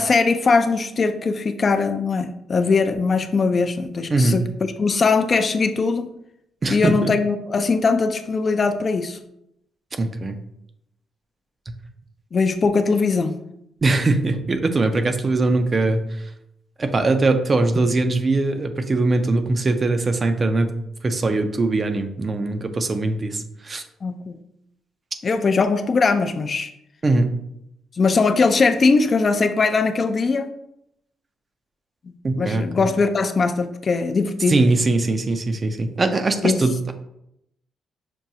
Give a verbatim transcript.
série faz-nos ter que ficar, não é, a ver mais que uma vez. Não? Tens que se, Uhum. depois começando, queres seguir tudo e eu não tenho assim tanta disponibilidade para isso. Ok. Vejo pouca televisão. Eu também, por acaso, televisão nunca. Epá, até, até aos doze anos via, a partir do momento onde eu comecei a ter acesso à internet, foi só YouTube e anime, não, nunca passou muito disso. Ok. Eu vejo alguns programas, mas, Uhum. mas são aqueles certinhos que eu já sei que vai dar naquele dia. Mas Ok, ok. gosto de ver Taskmaster porque é divertido. Sim, sim, sim, sim, sim, sim, sim. Ah, Acho que faz Esse, tudo.